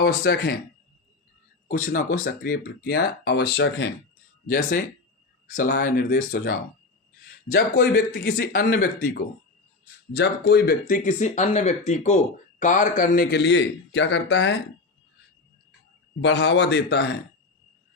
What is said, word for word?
आवश्यक हैं, कुछ ना कुछ सक्रिय प्रक्रिया आवश्यक हैं, जैसे सलाह, निर्देश, सुझाव। जब कोई व्यक्ति किसी अन्य व्यक्ति को जब कोई व्यक्ति किसी अन्य व्यक्ति को कार्य करने के लिए क्या करता है, बढ़ावा देता है,